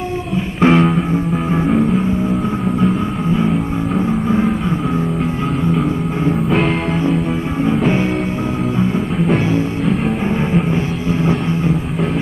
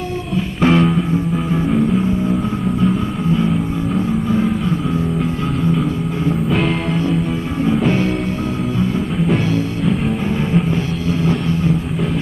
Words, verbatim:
(no speech)